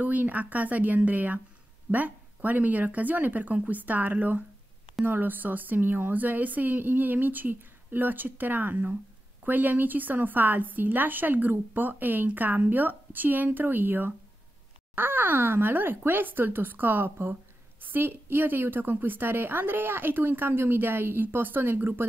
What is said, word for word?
Halloween a casa di Andrea. Beh, quale migliore occasione per conquistarlo? Non lo so se mi oso e se i miei amici lo accetteranno. Quegli amici sono falsi, lascia il gruppo e in cambio ci entro io. Ah, ma allora è questo il tuo scopo? Sì, io ti aiuto a conquistare Andrea e tu in cambio mi dai il posto nel gruppo